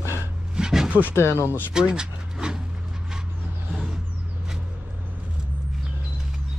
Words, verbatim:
push down on the spring.